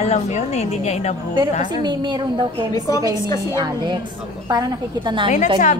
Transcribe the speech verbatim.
Alam mo yun, eh, hindi niya inabutan. Pero kasi may meron daw chemistry kayo ni Alex. Parang nakikita namin kanina.